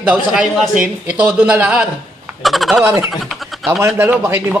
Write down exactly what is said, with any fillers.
daw saka yung asin, itodo na lahat. Tama rin. Tama ng dalawa, bakit di ba